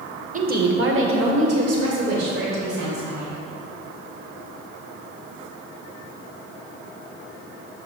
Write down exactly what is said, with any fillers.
Indeed, Barbe can only to express a wish for it to be satisfied.